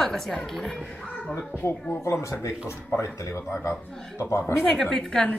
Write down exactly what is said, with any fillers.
Aikaisia ikinä? No nyt kolmisen viikkoa parittelivat aika topakasti. Mitenkä pitkään